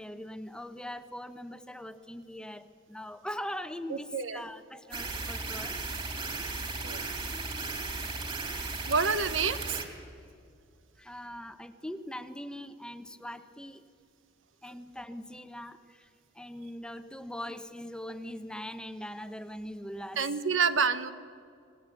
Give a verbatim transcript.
everyone. Uh, we are four members are working here now in this Okay. uh, customer support role. What are the names? Uh, I think Nandini and Swati and Tanzila and uh, two boys is one is Nayan and another one is Ullas. Tanzila Banu.